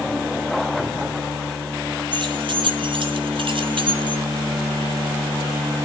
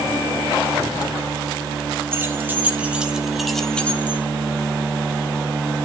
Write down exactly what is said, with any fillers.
(no speech)